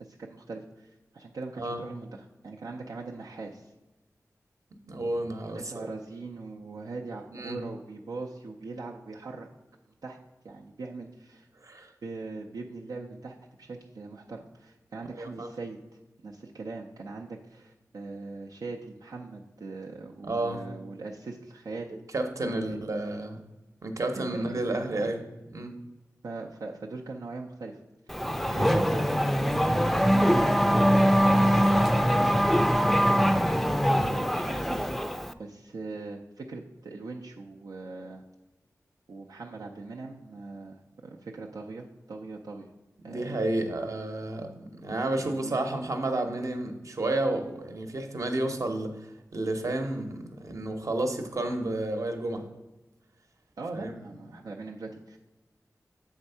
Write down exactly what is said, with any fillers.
بس كانت مختلفة. عشان كده ما كانش بتروح اه. المنتخب. يعني كان عندك عماد النحاس، هو انا ولسه أص- رزين وهادي على الكورة مم. وبيباصي وبيلعب وبيحرك من تحت، يعني بيعمل ب- بيبني اللعب من تحت بشكل محترم. كان عندك هو حمدي فاهم. السيد، نفس الكلام. كان عندك آه، شادي محمد، آه، اه، و- والاسيست الخيالي. كابتن ال من كابتن كابتن النادي الفريق الأهلي، اه. أيوة. مم. ف- ف- فدول كانوا نوعية مختلفة. بس آه، فكرة الونش و- ومحمد عبد المنعم، آه، فكرة طاغية طاغية طاغية. دي آه، حقيقة. آه، يعني أنا بشوف بصراحة محمد عبد المنعم شوية و- يعني في احتمال يوصل اللي فاهم إنه خلاص يتقارن بوائل جمعة. اه لا، فاهم. محمد عبد المنعم دلوقتي